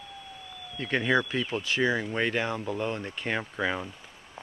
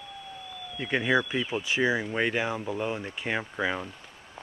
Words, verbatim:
You can hear people cheering way down below in the campground.